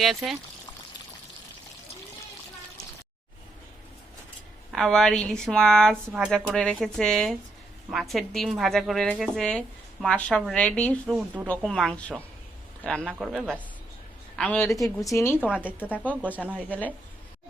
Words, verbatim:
গেছে। আবার ইলিশ মাছ ভাজা করে রেখেছে, মাছের ডিম ভাজা করে রেখেছে, মাছ সব রেডি, শুধু দু রকম মাংস রান্না করবে ব্যাস। আমি ওদিকে গুছিয়ে নিই, তোমরা দেখতে থাকো গোছানো হয়ে গেলে।